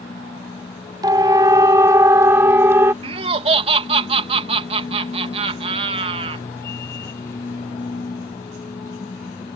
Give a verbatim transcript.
(no speech)